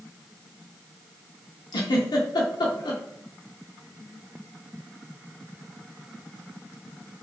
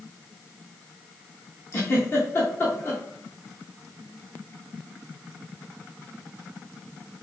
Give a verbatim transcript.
(no speech)